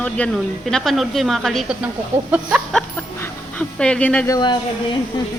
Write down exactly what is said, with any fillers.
Ganun. Pinapanood ko yung mga kalikot ng kuko. Kaya ginagawa ko din.